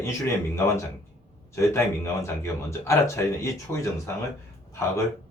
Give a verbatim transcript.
인슐린에 민감한 장기, 저혈당에 민감한 장기가 먼저 알아차리는 이 초기 증상을 파악을